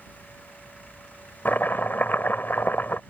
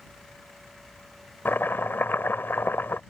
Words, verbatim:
(no speech)